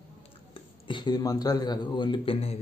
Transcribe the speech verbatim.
ఇది మంత్రాలు కాదు, ఓన్లీ పెన్ ఇది.